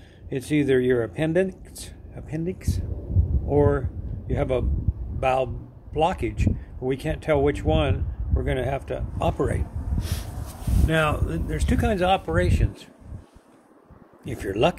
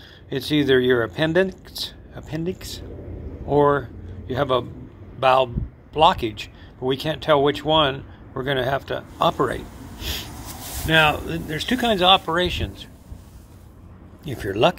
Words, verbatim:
It's either your appendix, appendix, or you have a bowel blockage. But we can't tell which one we're going to have to operate. Now, there's two kinds of operations. If you're lucky,